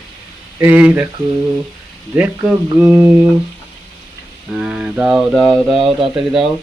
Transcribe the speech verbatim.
এই দেখো দেখো গো, দাও দাও দাও তাড়াতাড়ি দাও।